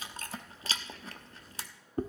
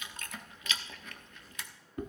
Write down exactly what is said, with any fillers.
(no speech)